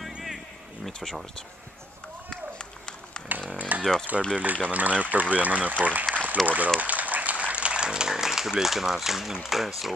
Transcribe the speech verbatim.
i mittförsvaret. Eh, Göteborg blev liggande, men är uppe på benen nu, får applåder av eh, publiken här som inte är så